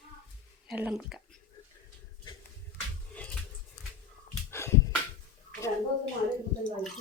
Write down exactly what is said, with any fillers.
വെള്ളം കൊടുക്കാം.